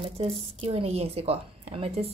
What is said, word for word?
amethyst ക്ക് വേണ്ടി yes ko amethyst